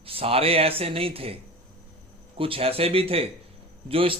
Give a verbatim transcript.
सारे ऐसे नहीं थे, कुछ ऐसे भी थे जो इस